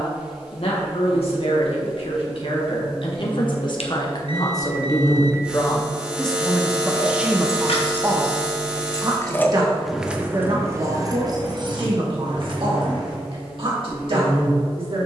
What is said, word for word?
In that early severity of the Puritan character, an inference of this kind could not so illuminably be drawn. This woman brought shame upon us all. Ought to die. Is there not lawful? Shame upon us all. Ought to die. Is there